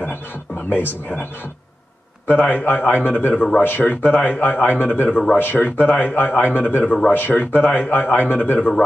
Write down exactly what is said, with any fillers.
Amazing. But I, I, I'm in a bit of a rush here. But I, I, I'm in a bit of a rush here. But I, I, I'm in a bit of a rush here. But I, I, I'm in a bit of a rush.